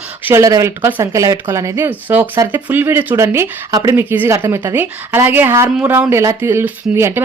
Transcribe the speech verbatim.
Shoulder ఎలా పెట్టుకోవాలి, సంఖ్య ఎలా పెట్టుకోవాలనేది. సో ఒకసారి అయితే ఫుల్ వీడియో చూడండి, అప్పుడే మీకు ఈజీగా అర్థమవుతుంది. అలాగే హార్మ్ రౌండ్ ఎలా తెలుస్తుంది అంటే